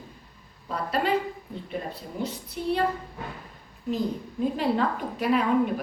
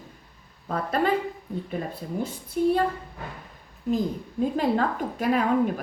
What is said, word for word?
vaatame, nüüd tuleb see must siia. nii, nüüd meil natukene on juba